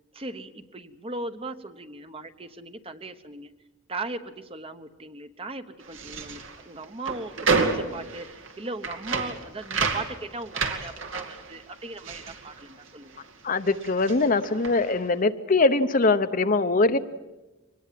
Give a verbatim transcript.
சரி, இப்ப இவ்ளோ இதுவா சொல்றீங்க. வாழ்க்கைய சொன்னீங்க, தந்தைய சொன்னீங்க. தாய பத்தி சொல்லாம விட்டீங்களே! தாய பத்தி கொஞ்சம் சொல்லுங்க. உங்க அம்மா உங்களுக்கு பிடிச்ச பாட்டு, இல்ல உங்க அம்மா அதாவது இந்த பாட்டு கேட்டா உங்க அம்மா ஞாபகம் தான் வருது. அப்படிங்கிற மாரி ஏதாவது பாடல் இருந்தா சொல்லுங்க. அதுக்கு வந்து நான் சொல்லுவேன், இந்த நெத்தி அடின்னு சொல்லுவாங்க தெரியுமா? ஒரே